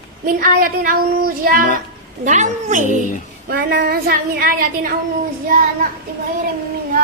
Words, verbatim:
Min ayatin aw nusya na'wi. Wa nasa min ayatin aw nusya na'ti wa irim minha.